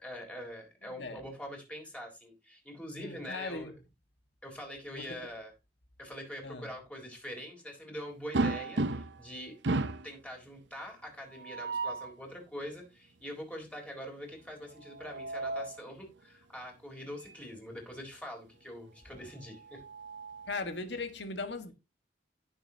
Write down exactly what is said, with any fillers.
É, é, é uma é. boa forma de pensar, assim. Inclusive, Sim, né, eu, eu falei que eu ia... Eu falei que eu ia procurar uma coisa diferente, né? Você me deu uma boa ideia de tentar juntar a academia da musculação com outra coisa. E eu vou cogitar aqui agora, eu vou ver o que faz mais sentido pra mim, se é a natação, a corrida ou o ciclismo. Depois eu te falo o que, que, eu, que, que eu decidi. Cara, vê direitinho, me dá umas